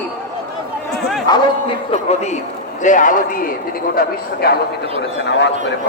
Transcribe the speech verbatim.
আলোকলিপ্ত প্রদীপ, যে আলো দিয়ে তিনি গোটা বিশ্বকে আলোকিত করেছেন। আওয়াজ করে